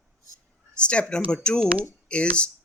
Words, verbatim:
Step number two is